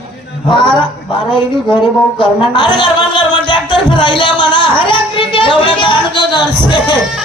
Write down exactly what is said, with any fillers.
बारा बारा इथे घरी भाऊ करणार. अरे गरमान गरमान ट्रॅक्टर फिरायला म्हणा. अरे एवढं